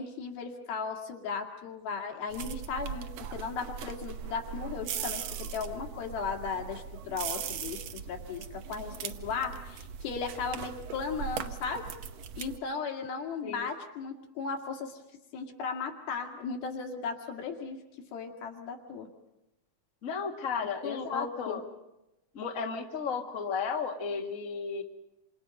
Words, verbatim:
que verificar se o gato vai, ainda está vivo, porque não dá para presumir que o gato morreu, justamente porque tem alguma coisa lá da, da estrutura óssea dele, estrutura física com a resistência do ar, que ele acaba meio que planando, sabe? Então ele não bate muito com a força suficiente para matar. E muitas vezes o gato sobrevive, que foi o caso da tua. Não, cara, exato. É muito louco. O Léo, ele...